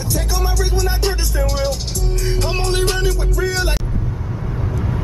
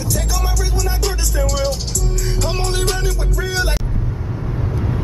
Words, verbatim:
Take on my wrist when I grip the steering wheel. I'm only running with real like